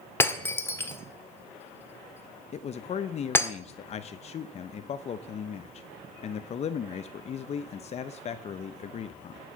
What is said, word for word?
It was accordingly arranged that I should shoot him a buffalo-killing match, and the preliminaries were easily and satisfactorily agreed upon.